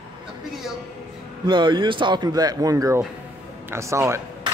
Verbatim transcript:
A video. No, you was talking to that one girl. I saw it.